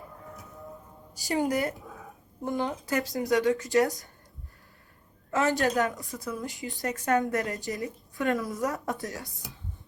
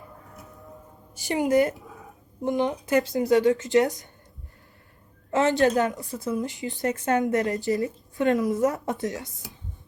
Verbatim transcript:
Şimdi bunu tepsimize dökeceğiz. Önceden ısıtılmış yüz seksen derecelik fırınımıza atacağız.